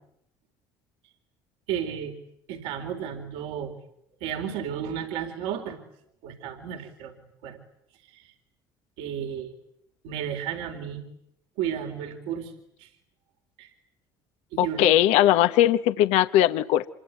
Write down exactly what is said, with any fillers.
eh, estábamos dando, habíamos salido de una clase a otra, o estábamos en recreo, no me acuerdo. Eh, me dejan a mí cuidando el curso. Y yo Ok, le digo, hablamos así indisciplinada cuidando el curso.